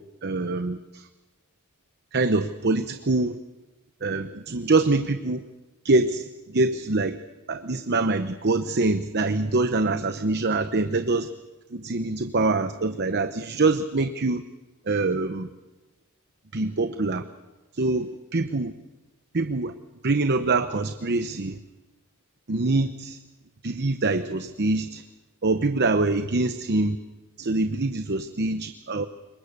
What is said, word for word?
um kind of political, um it will just make people get get to like, ah, this man might be God sent, that he dodged an assassination attempt, let us put him into power and stuff like that. It should just make you um be popular. So people people bringing up that conspiracy need believe that it was staged, or people that were against him, so they believed it was staged. Uh,